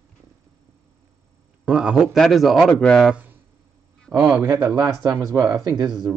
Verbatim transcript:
Well, I hope that is an autograph. Oh, we had that last time as well. I think this is a